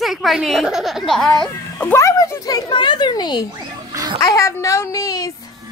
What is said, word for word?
Take my knee. No. Why would you take my other knee? I have no knees.